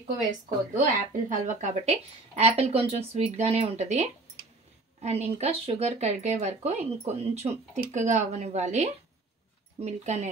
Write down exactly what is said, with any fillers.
ఎక్కువ వేసుకోవద్దు, యాపిల్ హల్వా కాబట్టి యాపిల్ కొంచెం స్వీట్గానే ఉంటుంది. అండ్ ఇంకా షుగర్ కరిగే వరకు ఇంకొంచెం థిక్గా అవ్వనివ్వాలి మిల్క్ అనేది.